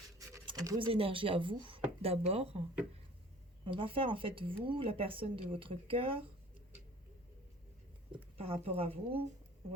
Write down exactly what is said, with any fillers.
vos énergies à vous d'abord. On va faire en fait vous, la personne de votre cœur, par rapport à vous.